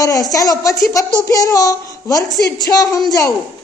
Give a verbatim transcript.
સરસ, ચાલો પછી પત્તું ફેરવો, વર્કશીટ છ સમજાવું.